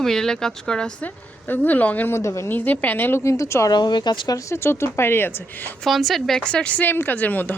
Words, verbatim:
মিডলে কাজ করা আছে, কিন্তু লংয়ের মধ্যে হবে। নিজে প্যানেলও কিন্তু চড়াভাবে কাজ করা আছে, চতুর পাইরে আছে। Front side back side same কাজের মধ্যে।